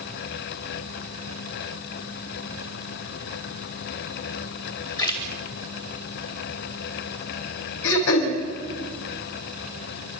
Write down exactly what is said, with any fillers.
(no speech)